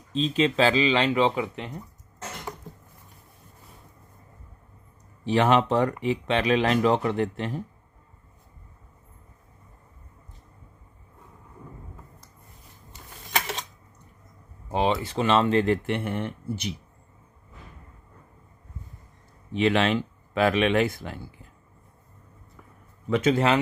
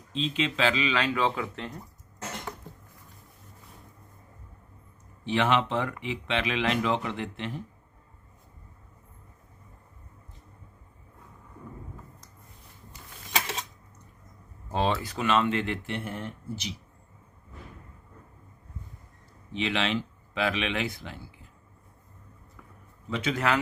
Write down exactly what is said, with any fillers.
ई के parallel line draw करते हैं। यहाँ पर एक पैरेलल लाइन ड्रॉ कर देते हैं। और इसको नाम दे देते हैं जी। ये लाइन पैरेलल है इस लाइन के। बच्चों ध्यान